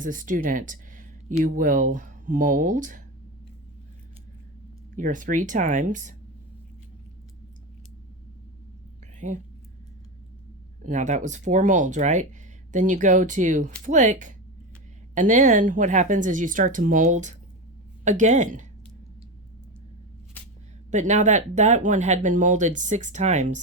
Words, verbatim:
As a student, you will mold your three times. Okay. Now that was four molds, right? Then you go to flick, and then what happens is you start to mold again. But now that that one had been molded six times.